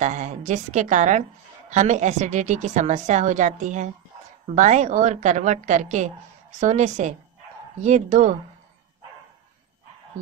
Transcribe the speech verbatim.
सकता है, जिसके कारण हमें एसिडिटी की समस्या हो जाती है। बाएं ओर करवट करके सोने से ये दो